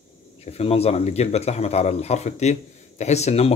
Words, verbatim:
شايفين منظر اللي جه بيت لحمت على الحرف الت، تحس ان هم